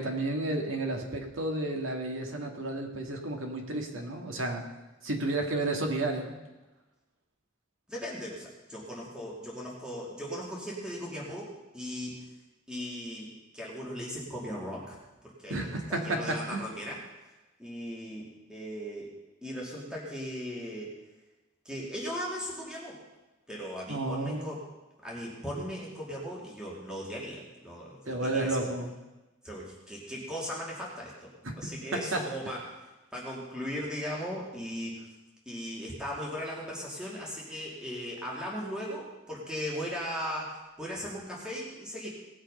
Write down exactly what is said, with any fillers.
También en el, en el aspecto de la belleza natural del país es como que muy triste, ¿no? O sea, si tuvieras que ver eso diario. Depende, o sea, yo conozco, yo conozco, yo conozco gente de Copiapó y, y que algunos le dicen Copia Rock, porque está lleno de la rockera. Y, eh, y resulta que, que ellos aman su Copiapó, pero a mí oh. ponme, a mí ponme en Copiapó y yo lo odiaría. Lo, Te vale loco. ¿Qué, ¿Qué cosa más me falta esto? Así que eso como para, para concluir, digamos, y, y estaba muy buena la conversación, así que eh, hablamos luego porque voy a, voy a hacerme un café y seguir.